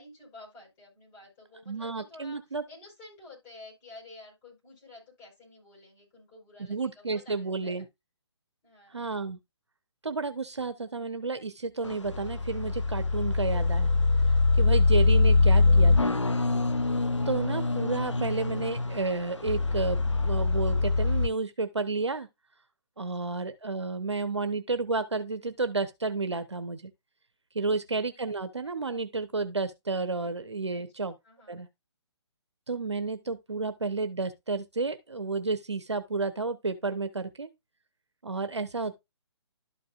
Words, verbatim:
नहीं छुपा पाते अपनी बातों को, मतलब हाँ, वो कि थोड़ा मतलब इनोसेंट होते हैं कि अरे यार कोई पूछ रहा है तो कैसे नहीं बोलेंगे कि उनको बुरा झूठ लगेगा, बहुत कैसे आ जाता बोले? है। हाँ। हाँ, तो बड़ा गुस्सा आता था, मैंने बोला इससे तो नहीं बताना है। फिर मुझे कार्टून का याद आया कि भाई जेरी ने क्या किया था। तो ना पूरा पहले मैंने अ, एक अ, वो कहते हैं ना न्यूज़पेपर लिया अच्छा। और अ, मैं मॉनिटर हुआ करती थी तो डस्टर मिला था मुझे कि रोज कैरी करना होता है ना मॉनिटर को, डस्टर और ये अच्छा, चॉक हाँ, हाँ। वगैरह। तो मैंने तो पूरा पहले डस्टर से वो जो शीशा पूरा था वो पेपर में करके, और ऐसा